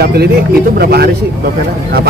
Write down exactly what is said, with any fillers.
April ini itu berapa hari sih Mbak Vena? Apa